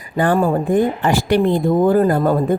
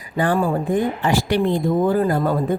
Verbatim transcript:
நாம் வந்து அஷ்டமி தோறும் நம்ம வந்து